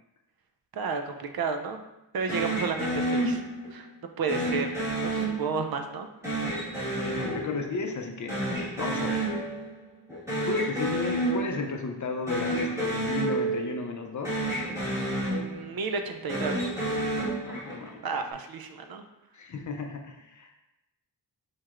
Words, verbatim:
Está complicado, ¿no? Pero llegamos solamente a seis. No puede ser. Nos jugamos más, ¿no? Con los diez, así que vamos a ver. ¿Puedes decirme cuál es el resultado de la resta de mil noventa y uno menos dos? mil ochenta y dos. Ah, facilísima, ¿no?